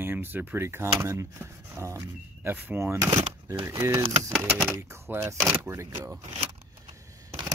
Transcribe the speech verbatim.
games. They're pretty common. Um, F one. There is a classic. Where'd it go?